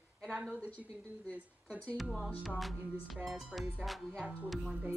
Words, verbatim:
And I know that you can do this. Continue on strong in this fast. Praise God. We have twenty-one days.